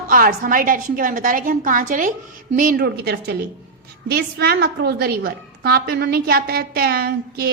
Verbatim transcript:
Hours हमारी direction के बारे में बता रहा है कि हम कहाँ चले, मेन रोड की तरफ चले। दे स्वैम अक्रॉस द रिवर, कहाँ पे उन्होंने क्या तय